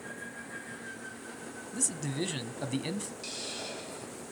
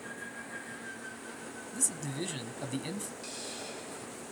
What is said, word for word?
This division of the inf